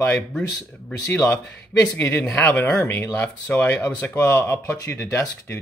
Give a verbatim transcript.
by Bruce Brusilov, he basically didn't have an army left. So I, I was like, well, I'll put you to desk duty.